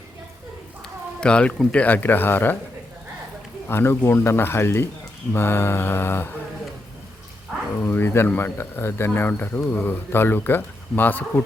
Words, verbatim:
ಕಾಲ್ಕುಂಟೆ ಅಗ್ರಹಾರ, అనుగొండనహಳ್ಳಿ, ಇದನ್ನು ಮಾಡ దాన్ని ఏమంటారు తాలూకా మాసకూట